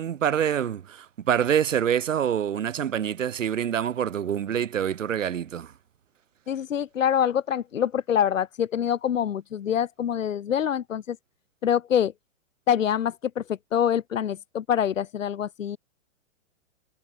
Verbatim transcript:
un par de, un par de cervezas o una champañita así brindamos por tu cumple y te doy tu regalito. Sí, sí, sí, claro, algo tranquilo, porque la verdad sí he tenido como muchos días como de desvelo, entonces creo que estaría más que perfecto el planecito para ir a hacer algo así